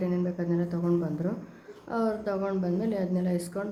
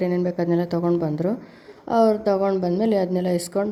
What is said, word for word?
ಏನೇನು ಬೇಕು ಅದನ್ನೆಲ್ಲ ತೊಗೊಂಡು ಬಂದರು. ಅವ್ರು ತೊಗೊಂಡು ಬಂದಮೇಲೆ ಅದನ್ನೆಲ್ಲ ಇಸ್ಕೊಂಡು